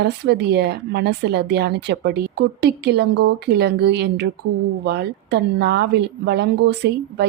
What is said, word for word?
சரஸ்வதிய மனசுல தியானிச்சபடி கொட்டி கிழங்கோ கிழங்கு என்று கூவுவாள். தன் நாவில் வளங்கோசை வை